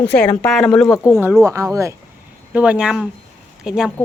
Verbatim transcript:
กุ้งแส่น้ำปลานะบ่รู้ว่ากุ้งอะลวกเอาเอ้ยหรือว่ายำเห็ดยำกุ้ง